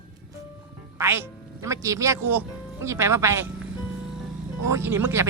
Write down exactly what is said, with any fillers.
ไปจะมาจีบเมียกูมึงจีบไปมาไปโอ้ยอีนี่มึงอย่าไป